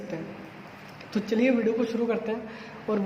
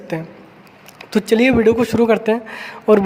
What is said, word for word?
सकते हैं। तो चलिए वीडियो को शुरू करते हैं और